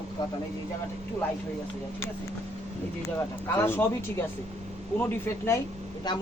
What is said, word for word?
কাতান এই যে জায়গাটা একটু লাইট হয়ে গেছে, ঠিক আছে? এই যে জায়গাটা কালার সবই ঠিক আছে, কোনো ডিফেক্ট নাই। এটা